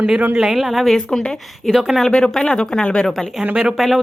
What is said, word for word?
రెండు లైన్లు అలా వేసుకుంటే ఇదొక నలభై రూపాయలు అదొక నలభై రూపాయలు ఎనభై రూపాయలు